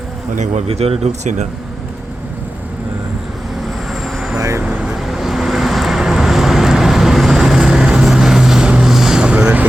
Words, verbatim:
অনেকবার ভিতরে ঢুকছি না, মায়ের মন্দির আপনাদেরকে